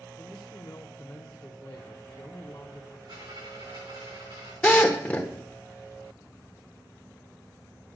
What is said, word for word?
In this funeral commences his life as the only logical...